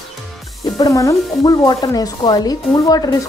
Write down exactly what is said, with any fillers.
ఇప్పుడు మనం cool water వేసుకోవాలి. Cool water